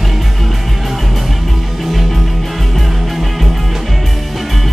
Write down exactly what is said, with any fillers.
(no speech)